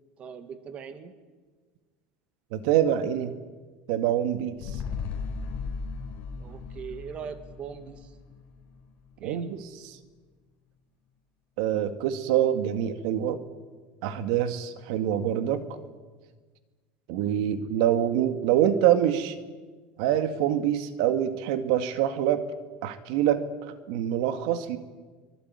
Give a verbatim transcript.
طب بتتابع بتابع ايه؟ بتابع ون بيس. اوكي، ايه رأيك في ون بيس ون كأنمي؟ بيس آه قصة جميلة حلوة، أحداث حلوة برضك. ولو لو أنت مش عارف ون بيس أوي، تحب أشرح لك، أحكي لك ملخص